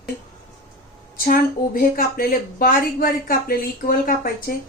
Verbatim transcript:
छान उभे कापलेले, बारीक बारीक कापलेले, इक्वल कापायचे.